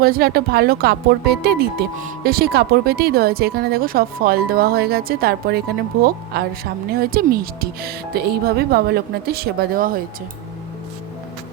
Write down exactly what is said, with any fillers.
বলেছিল একটা ভালো কাপড় পেতে দিতে, তো সেই কাপড় পেতেই দেওয়া হয়েছে। এখানে দেখো সব ফল দেওয়া হয়ে গেছে, তারপরে এখানে ভোগ আর সামনে হয়েছে মিষ্টি। তো এইভাবেই বাবা লোকনাথের সেবা দেওয়া হয়েছে।